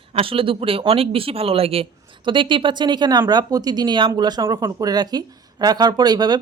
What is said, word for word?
আসলে দুপুরে অনেক বেশি ভালো লাগে। তো দেখতেই পাচ্ছেন এখানে আমরা প্রতিদিন এই আমগুলো সংরক্ষণ করে রাখি, রাখার পর এইভাবে